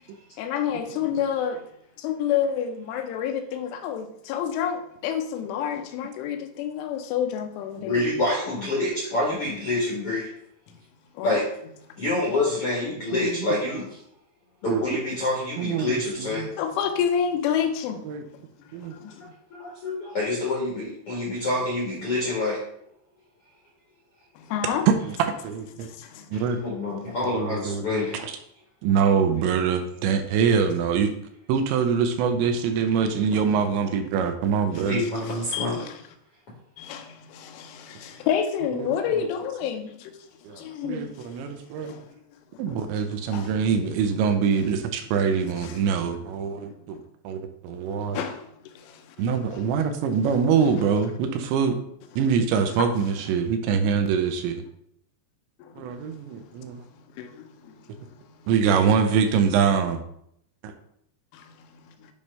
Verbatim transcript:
And I had two little, two little margarita things. I was so drunk. There was some large margarita things. I was so drunk over there. Really? Why you glitch? Why you be glitching, Bree? Like, you don't what's his name? You glitch. Like, you, the when you be talking, you be glitching, son. The fuck you ain't glitching? Like, it's the way you be, when you be talking, you be glitching, like. Huh? All about to No, brother. That hell no. You who told you to smoke that shit that much and your mouth gonna be dry? Come on, brother. Casey, what are you doing? Boy, just some drink. It's gonna be just a spray. No. No, why the fuck? Bro, move, bro. What the fuck? You need to start smoking this shit. He can't handle this shit. We got one victim down.